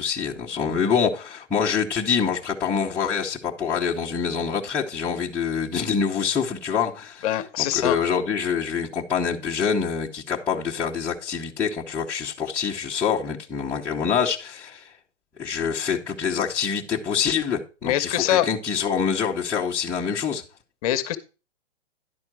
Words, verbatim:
aussi dans son mais bon, moi je te dis, moi je prépare mon voyage, c'est pas pour aller dans une maison de retraite, j'ai envie de de de nouveaux souffles, tu vois? Ben, c'est Donc, heu, ça. aujourd'hui, je je veux une compagne un peu jeune, heu, qui est capable de faire des activités. Quand tu vois que je suis sportif, je sors, même malgré mon âge, je fais toutes les activités possibles, Mais donc est-ce il que faut ça quelqu'un qui soit en mesure de faire aussi la même chose. mais est-ce que